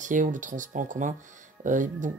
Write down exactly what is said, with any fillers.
ou le transport en commun. Euh, bon,